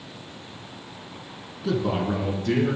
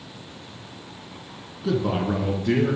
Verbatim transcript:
Goodbye, Ronald dear.